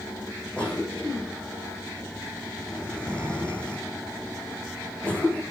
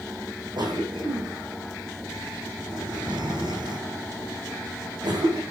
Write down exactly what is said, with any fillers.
(no speech)